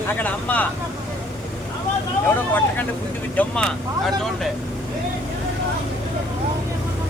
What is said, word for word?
అక్కడ అమ్మ ఎవడో కొట్టకండి పుట్టింది జమ్మ అక్కడ చూడండి.